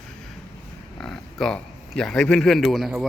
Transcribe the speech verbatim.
ก็อยากให้เพื่อนๆดูนะครับว่า